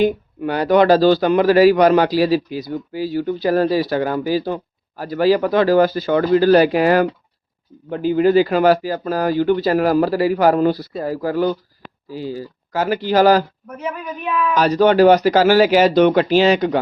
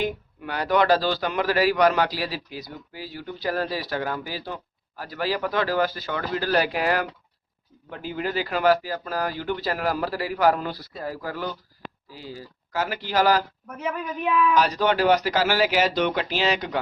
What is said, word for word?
मैं ਤੁਹਾਡਾ ਦੋਸਤ ਅਮਰਤ ਡੇਅਰੀ ਫਾਰਮ ਆਕਲੀਆ ਦੇ फेसबुक पेज यूट्यूब चैनल ਤੇ इंस्टाग्राम पेज तो ਅੱਜ ਬਾਈ ਆਪਾਂ ਤੁਹਾਡੇ ਵਾਸਤੇ ਸ਼ਾਰਟ ਵੀਡੀਓ ਲੈ ਕੇ ਆਏ ਹਾਂ। ਵੱਡੀ ਵੀਡੀਓ ਦੇਖਣ ਵਾਸਤੇ ਆਪਣਾ यूट्यूब चैनल ਅਮਰਤ ਡੇਅਰੀ ਫਾਰਮ ਨੂੰ ਸਬਸਕ੍ਰਾਈਬ ਕਰ ਲਓ। ਤੇ ਕਰਨ ਕੀ ਹਾਲ ਆ? ਵਧੀਆ ਬਈ ਵਧੀਆ। ਅੱਜ ਤੁਹਾਡੇ ਵਾਸਤੇ ਕਰਨ ਲੈ ਕੇ ਆਏ ਦੋ ਕੱਟੀਆਂ ਇੱਕ